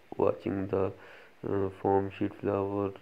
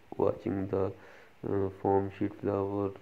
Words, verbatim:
watching the uh, foam sheet flower